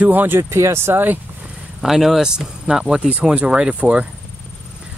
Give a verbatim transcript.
two hundred P S I. I know that's not what these horns were rated for.